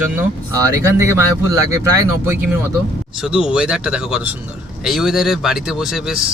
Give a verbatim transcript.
জন্য। আর এখান থেকে মায়াপুর লাগবে প্রায় নব্বই কিমির মতো। শুধু ওয়েদারটা দেখো কত সুন্দর, এই ওয়েদারে বাড়িতে বসে বেশ